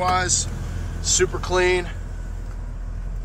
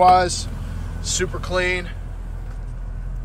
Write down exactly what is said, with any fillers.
wise, super clean.